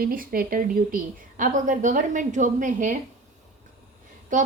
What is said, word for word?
Administrator duty. आप अगर government job में है तो